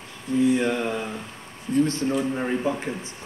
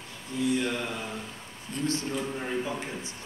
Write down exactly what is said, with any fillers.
we uh, use an ordinary bucket